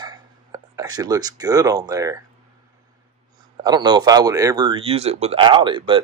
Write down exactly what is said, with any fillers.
Actually looks good on there. I don't know if I would ever use it without it, but